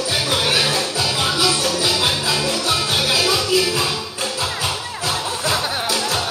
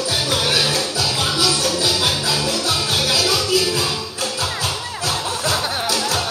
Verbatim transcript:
(no speech)